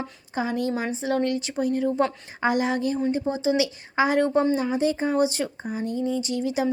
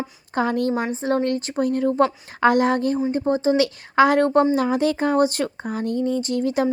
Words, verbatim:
కానీ మనసులో నిలిచిపోయిన రూపం అలాగే ఉండిపోతుంది. ఆ రూపం నాదే కావచ్చు, కానీ నీ జీవితం